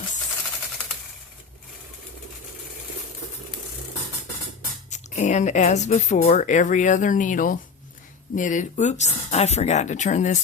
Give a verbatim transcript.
And as before, every other needle knitted. Oops, I forgot to turn this